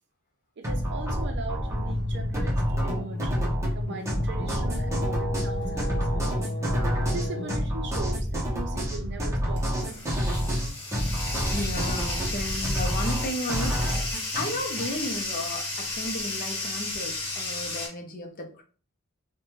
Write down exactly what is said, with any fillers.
It has also allowed unique genres to emerge, combining traditional and modern sounds gracefully. This evolution shows that music will never stop evolving. Yeah, then the one thing uh, I love doing is uh, attending live concerts. Uh, the energy of the